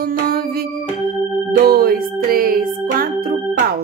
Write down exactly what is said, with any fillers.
nove, dois, três, quatro, pausa.